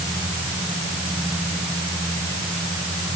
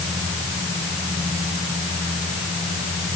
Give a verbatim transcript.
(no speech)